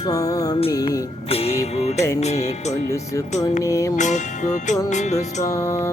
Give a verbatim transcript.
స్వామి దేవుడని కొలుసుకుని మొక్కుకుందు స్వామి.